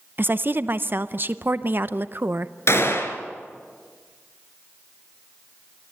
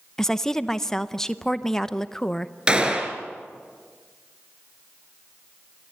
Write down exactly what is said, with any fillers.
As I seated myself and she poured me out a liqueur,